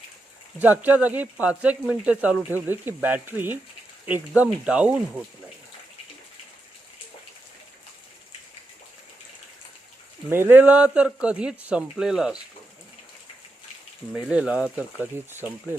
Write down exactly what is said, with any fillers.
जागच्या जागी पाच एक मिनिटे चालू ठेवली की बॅटरी एकदम डाऊन होत नाही. मेलेला तर कधीच संपलेला असतो. मेलेला तर कधीच संपलेला